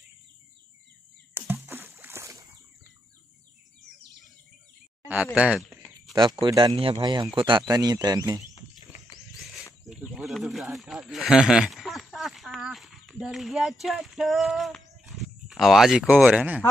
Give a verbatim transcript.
आता है तब कोई डर नहीं है भाई, हमको तो आता नहीं है तैरने। डर गया छोटो। आवाज इको हो रहा है ना।